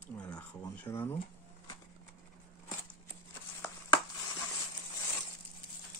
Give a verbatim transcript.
ולאחרון שלנו.